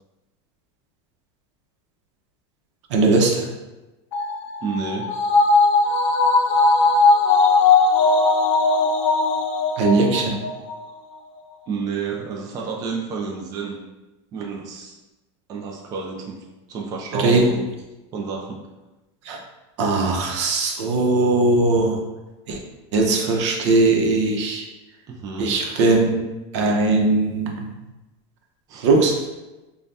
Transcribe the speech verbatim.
Eine Weste. Ne. Ein Jäckchen. Ne, also es hat auf jeden Fall 'nen Sinn, wenn du's anhast quasi zum zum Verstauen Regen. von Sachen. Ach so, jetzt verstehe ich. Mhm. Ich bin ein Fuchs.